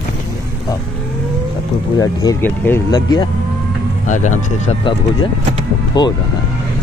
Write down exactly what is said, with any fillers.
अब सब पूरा ढेर के ढेर लग गया, आराम से सबका भोजन हो रहा है।